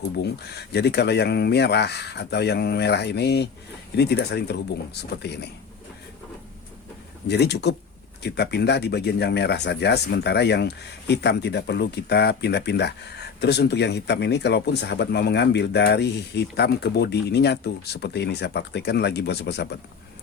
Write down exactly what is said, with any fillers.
hubung. Jadi kalau yang merah atau yang merah ini ini tidak saling terhubung seperti ini. Jadi cukup kita pindah di bagian yang merah saja, sementara yang hitam tidak perlu kita pindah-pindah. Terus untuk yang hitam ini, kalaupun sahabat mau mengambil dari hitam ke bodi, ini nyatu seperti ini saya praktekkan lagi buat sahabat-sahabat.